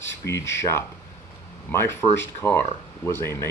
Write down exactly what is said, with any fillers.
Speed Shop. My first car was a